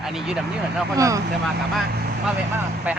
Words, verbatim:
อันนี้ยืนดำยืนเนาะเพราะเราเดินมากลับมามาเวะมาไป